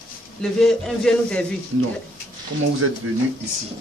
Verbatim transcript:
Le vieux, un vieux nous a vus. Non. Comment vous êtes venu ici?